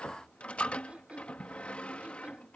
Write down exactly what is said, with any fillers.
(no speech)